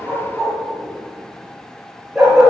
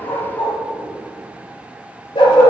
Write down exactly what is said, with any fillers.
(no speech)